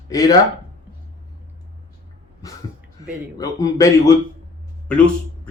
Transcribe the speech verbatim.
era very good, un very good plus